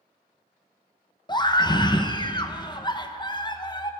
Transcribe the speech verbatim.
(no speech)